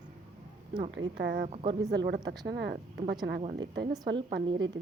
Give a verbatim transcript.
ನೋಡಿರಿ ಈ ತ ಕುಕ್ಕರ್ ವಿಸಲ್ ಹೊಡೆದ ತಕ್ಷಣ ತುಂಬ ಚೆನ್ನಾಗಿ ಬಂದಿತ್ತು. ಇನ್ನು ಸ್ವಲ್ಪ ನೀರಿದ್ದು